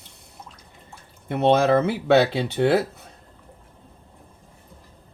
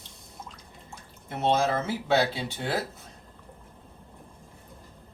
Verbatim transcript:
And we'll add our meat back into it.